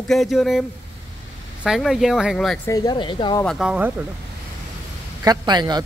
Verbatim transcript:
Ok chưa anh em? Sáng nay gieo hàng loạt xe giá rẻ cho bà con hết rồi đó. Khách toàn ở